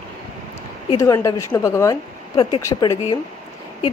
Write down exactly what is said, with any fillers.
ഇതുകണ്ട വിഷ്ണു ഭഗവാൻ പ്രത്യക്ഷപ്പെടുകയും